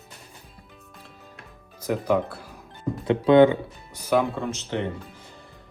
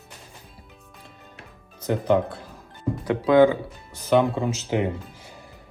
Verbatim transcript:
Це так. Тепер сам кронштейн.